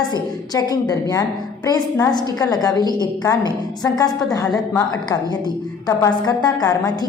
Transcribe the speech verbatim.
Checking દરમિયાન પ્રેસના sticker લગાવેલી એક કારને શંકાસ્પદ હાલતમાં અટકાવી હતી. તપાસ કરતા કારમાંથી